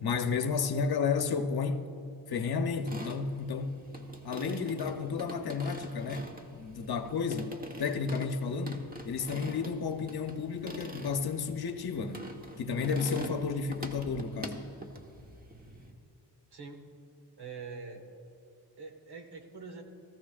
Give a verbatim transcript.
Mas mesmo assim a galera se opõe ferrenhamente. Então, então, além de lidar com toda a matemática, né, da coisa, tecnicamente falando, eles também lidam com a opinião pública que é bastante subjetiva, né? Que também deve ser um fator dificultador no caso. Sim. É, é, é que, por exemplo,